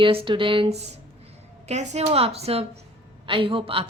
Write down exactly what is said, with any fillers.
Dear students, कैसे हो आप सब? आई होप आप